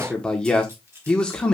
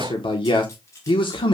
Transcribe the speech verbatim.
Passerby, yeah, he was coming.